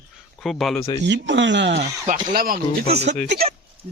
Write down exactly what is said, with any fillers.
খুব ভালো সাইজ। পাকলা মাগুর,